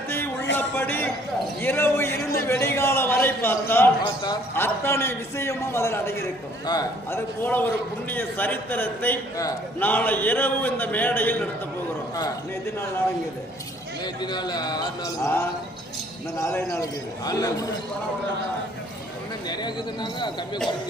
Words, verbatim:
உள்ளபடி இரவு இருந்து வெடிகாலம் வரை பார்த்தால் அத்தனை விஷயமும் அதில் அடங்கியிருக்கும். அது போல ஒரு புண்ணிய சரித்திரத்தை நாளை இரவு இந்த மேடையில் நடத்த போகிறோம். நேற்று நாள் நாளுங்குது, நேற்று நாள் ஆறு நாள், இந்த நாளே நாளுக்கு நிறைய இருக்குதுன்னாங்க. கம்மியாக